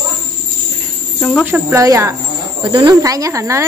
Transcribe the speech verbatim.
Đừng có sắp lời à. Rồi tôi nướng thấy nhá, hình nó